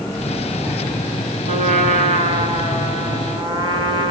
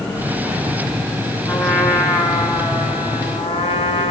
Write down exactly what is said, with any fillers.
(no speech)